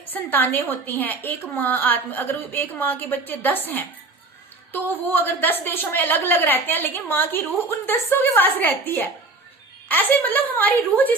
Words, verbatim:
संतानें होती हैं, एक माँ आत्म अगर एक माँ के बच्चे दस हैं तो वो अगर दस देशों में अलग अलग रहते हैं लेकिन माँ की रूह उन दसों के पास रहती है। ऐसे मतलब हमारी रूह जिस